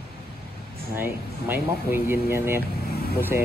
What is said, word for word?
Đấy, máy móc nguyên zin nha anh em. Mua xe